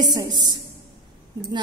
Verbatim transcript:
This is